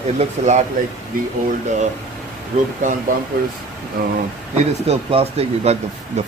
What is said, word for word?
It looks a lot like the old uh, Rubicon bumpers. Uh, it is still plastic. You got the, the